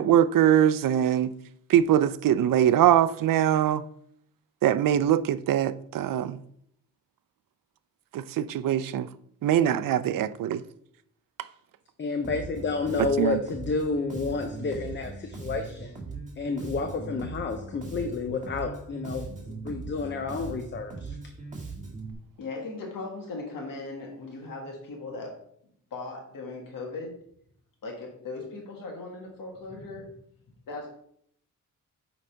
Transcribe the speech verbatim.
workers and people that's getting laid off now that may look at that um, the situation, may not have the equity. And basically don't know what to do once they're in that situation and walk away from the house completely without, you know, doing their own research. Yeah, I think the problem's going to come in when you have those people that bought during COVID. Like if those people start going into foreclosure, that's